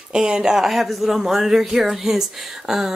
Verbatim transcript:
And uh, I have his little monitor here on his um,